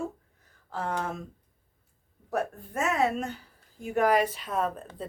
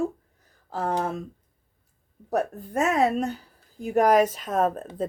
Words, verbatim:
Um, but then you guys have the